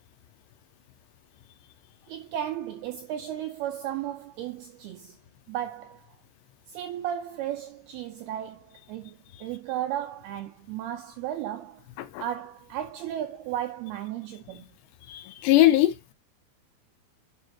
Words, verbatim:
It can be, especially for some of aged cheese, but simple fresh cheese like ri- ricotta and mozzarella are actually quite manageable. Really?